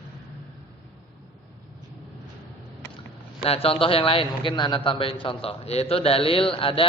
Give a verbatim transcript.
Nah, contoh yang lain mungkin Anda tambahin contoh, yaitu dalil ada